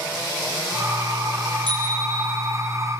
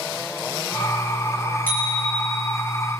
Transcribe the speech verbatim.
(no speech)